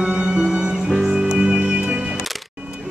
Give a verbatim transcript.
(no speech)